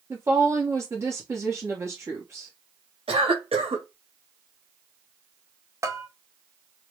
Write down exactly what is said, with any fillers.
The following was the disposition of his troops.